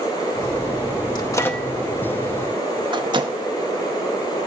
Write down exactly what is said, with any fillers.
(no speech)